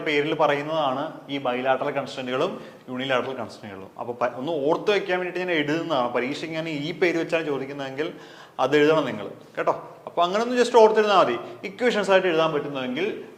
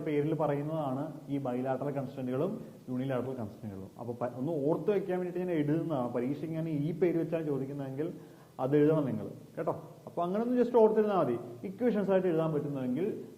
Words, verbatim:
പേരിൽ പറയുന്നതാണ് ഈ ബൈലാറ്ററൽ കൺസ്ട്രെയിന്റുകളും യൂണിലാറ്ററൽ കൺസ്ട്രെയിന്റുകളും. അപ്പോൾ ഒന്ന് ഓർത്ത് വയ്ക്കാൻ വേണ്ടിയിട്ട് ഞാൻ എഴുതുന്നതാണ്. പരീക്ഷയ്ക്ക് ഞാൻ ഈ പേര് വെച്ചാണ് ചോദിക്കുന്നതെങ്കിൽ അത് എഴുതണം നിങ്ങൾ കേട്ടോ. അപ്പോൾ അങ്ങനെ ഒന്ന് ജസ്റ്റ് ഓർത്തിരുന്നാൽ മതി. ഇക്വേഷൻസ് ആയിട്ട് എഴുതാൻ പറ്റുന്നതെങ്കിൽ